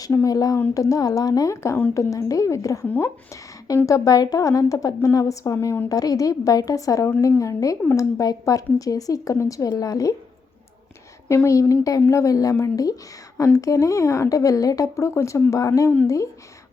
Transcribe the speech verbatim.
దర్శనం ఎలా ఉంటుందో అలానే ఉంటుందండి విగ్రహము. ఇంకా బయట అనంత పద్మనాభ స్వామి ఉంటారు. ఇది బయట సరౌండింగ్ అండి. మనం బైక్ పార్కింగ్ చేసి ఇక్కడ నుంచి వెళ్ళాలి. మేము ఈవినింగ్ టైంలో వెళ్ళామండి. అందుకనే అంటే వెళ్ళేటప్పుడు కొంచెం బాగానే ఉంది.